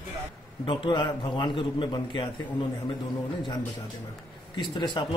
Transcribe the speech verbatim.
Doctor भगवान के रूप में बन के आए थे, उन्होंने हमें दोनों ने जान बचा दी। मैम किस तरह से आप लोग